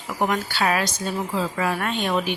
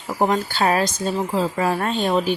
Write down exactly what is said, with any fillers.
অকণমান খাৰ আছিলে মই ঘৰৰ পৰা অনা, সেয়াও দি